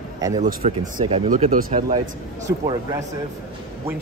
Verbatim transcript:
and it looks freaking sick. I mean, look at those headlights, super aggressive.